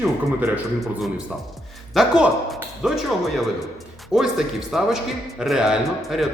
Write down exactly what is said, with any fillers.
І в коментарях, щоб він продзвонив, став. Так от, до чого я веду? Ось такі вставочки реально рятують.